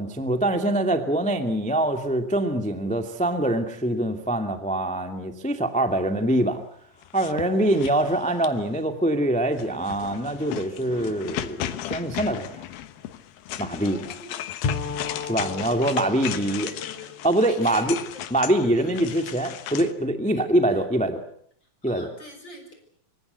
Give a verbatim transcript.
很清楚。但是现在在国内，你要是正经的三个人吃一顿饭的话，你最少二百人民币吧。二百人民币，你要是按照你那个汇率来讲，那就得是将近三百块钱马币，是吧？你要说马币比，啊不对，马币马币比人民币值钱，不对不对，一百一百多，一百多，一百多。